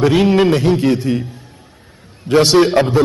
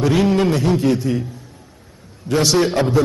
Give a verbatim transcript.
green ने नहीं की थी, जैसे अब्दुल